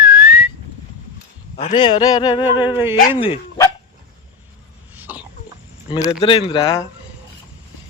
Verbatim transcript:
అరే అరే అరే అరే అరే అరే ఏంది మీ దగ్గర ఏందిరా?